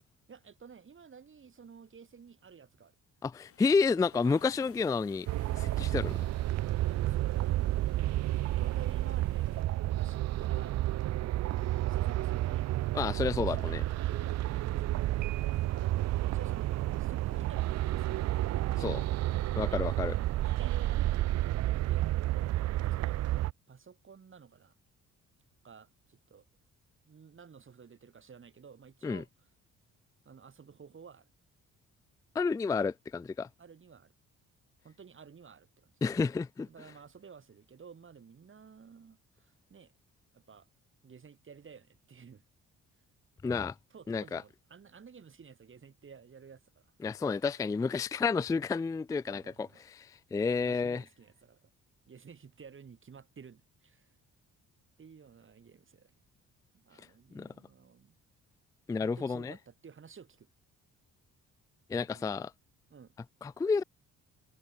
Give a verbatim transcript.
いや、えっとね、今だにそのゲーセンにあるやつがある。あ、へえ、なんか昔のゲームなのに設置してある。まあ、そりゃそうだろうね。そう。わかるわかる。パソコンなのかなか、ちょっと、何のソフトで出てるか知らないけど、まあ一応、うん、あの遊ぶ方法はある。あるにはあるって感じか。あるにはある。本当にあるにはあるって感じ。だからまあ遊べはするけど、まあでもみんな、ね、やっぱゲーセン行ってやりたいよねっていう。なあ、なんかあんな、あんなゲーム好きなやつはゲーセン行ってやるやつだから。いや、そうね、確かに昔からの習慣というかなんかこう、えー。好きなやつだから。ゲーセン行ってやるに決まってる。っていうようなゲーム性だ。なあ。なるほどね。っていう話を聞く。え、なんかさ、うん、あ、格ゲー